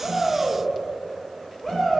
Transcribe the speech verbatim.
(no speech)